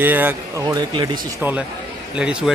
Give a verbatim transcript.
ये और एक लेडीज स्टॉल है, लेडीज वेयर